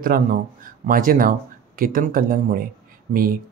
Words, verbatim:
मित्रांनो, माझे नाव केतन कल्याण मुळे. मी